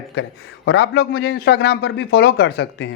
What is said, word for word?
करें। और आप लोग मुझे इंस्टाग्राम पर भी फॉलो कर सकते हैं।